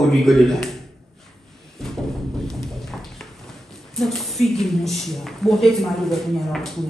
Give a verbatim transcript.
Amigo de lá. Não fique murcha. Bom, tem que mais lugar para